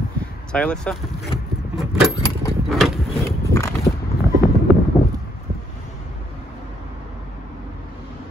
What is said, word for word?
tail lifter.